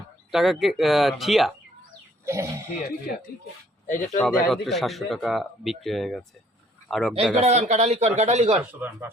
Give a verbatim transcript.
টাকা ঠিয়া সব একত্রিশ সাতশো টাকা বিক্রি হয়ে গেছে। আর